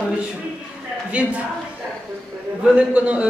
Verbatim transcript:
від великого